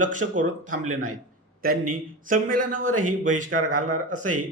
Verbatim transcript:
लक्ष करून थांबले नाहीत. त्यांनी संमेलनावरही बहिष्कार घालणार असंही